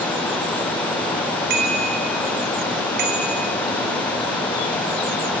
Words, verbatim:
(no speech)